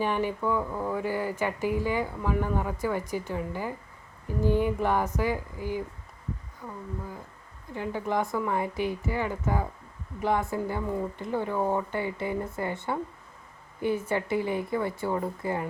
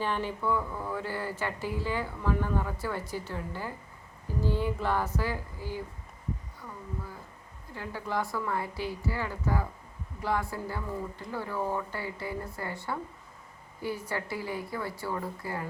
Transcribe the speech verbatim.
ഞാനിപ്പോൾ ഒരു ചട്ടിയിൽ മണ്ണ് നിറച്ച് വച്ചിട്ടുണ്ട്. ഇനി ഈ ഗ്ലാസ് ഈ രണ്ട് ഗ്ലാസ് മാറ്റിയിട്ട് അടുത്ത ഗ്ലാസിൻ്റെ മൂട്ടിൽ ഒരു ഓട്ട ഇട്ടതിന് ശേഷം ഈ ചട്ടിയിലേക്ക് വെച്ച് കൊടുക്കുകയാണ്.